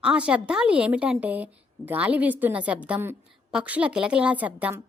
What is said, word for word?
ఆ శబ్దాలు ఏమిటంటే గాలి వీస్తున్న శబ్దం, పక్షుల కిలకిలల శబ్దం,